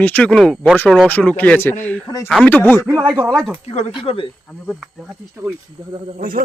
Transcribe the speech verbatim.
নিশ্চয়ই কোনো বড় সড় রহস্য লুকিয়ে আছে। আমি তো কি করবে কি করবে আমি ওকে দেখার চেষ্টা করি। দেখো দেখো দেখো